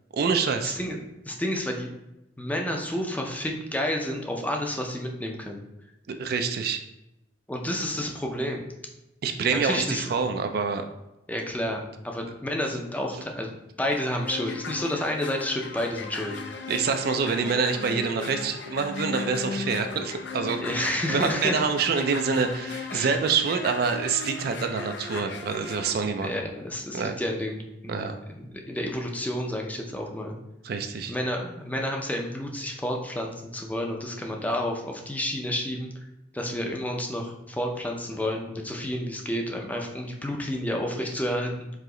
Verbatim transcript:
Ohne Scheiß. Das Ding, das Ding ist, weil die Männer so verfickt geil sind auf alles, was sie mitnehmen können. Richtig. Und das ist das Problem. Ich blame ja auch nicht die Frauen, aber... Ja klar, aber Männer sind auch... Also beide haben Schuld. Es ist nicht so, dass eine Seite schuld, beide sind schuld. Ich sag's mal so, wenn die Männer nicht bei jedem nach rechts machen würden, dann wäre es auch fair. Also Männer haben schon in dem Sinne selber Schuld, aber es liegt halt an der Natur. Also das soll niemand. Ja, das, das liegt ja in, den, ja in der Evolution, sage ich jetzt auch mal. Richtig. Männer, Männer haben es ja im Blut, sich fortpflanzen zu wollen, und das kann man darauf, auf die Schiene schieben, dass wir immer uns noch fortpflanzen wollen, mit so vielen wie es geht, einfach um die Blutlinie aufrechtzuerhalten.